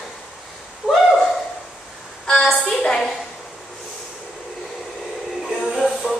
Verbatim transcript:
Woo! Uh, speed bag.